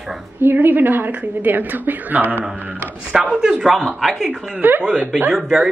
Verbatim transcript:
From. You don't even know how to clean the damn toilet. No, no, no, no, no. Stop with this drama. I can clean the toilet, but you're very